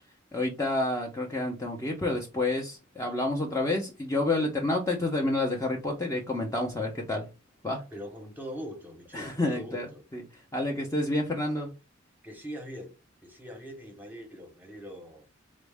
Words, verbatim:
Ahorita creo que ya me tengo que ir, pero después hablamos otra vez. Y yo veo el Eternauta y tú terminas las de Harry Potter y ahí comentamos a ver qué tal. ¿Va? Pero con todo gusto, Michelle, con todo Claro, gusto. sí. Ale, que estés bien, Fernando. Que sigas bien, que sigas bien y me alegro, me alegro